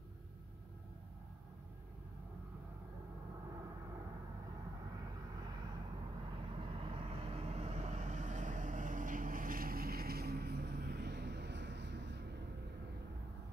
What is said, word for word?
(no speech)